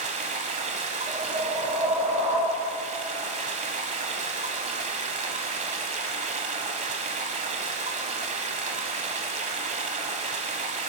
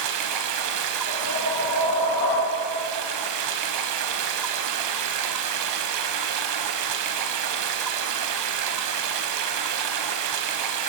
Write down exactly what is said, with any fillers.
(no speech)